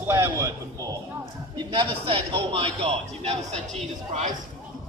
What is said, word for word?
swear word before. You've never said, oh my God. You've never said Jesus Christ.